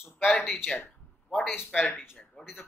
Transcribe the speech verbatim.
So parity chat. What is parity chat? What is the